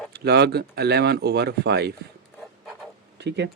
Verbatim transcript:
Log eleven over five, ठीक है।